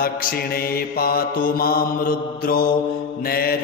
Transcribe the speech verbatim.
दक्षिणे पातु मां रुद्रो नैऋत्ये